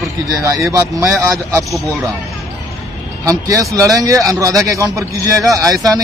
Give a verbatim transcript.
कीजिएगा, ये बात मैं आज आपको बोल रहा हूँ। हम केस लड़ेंगे, अनुराधा के अकाउंट पर कीजिएगा, ऐसा नहीं